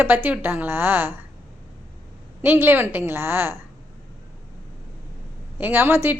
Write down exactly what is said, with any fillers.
பற்றி விட்டாங்களா? நீங்களே வந்துட்டிங்களா? எங்கள் அம்மா தூக்கிட்டு